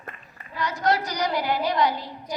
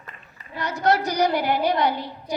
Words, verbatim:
राजकोट जिले में रहने वाली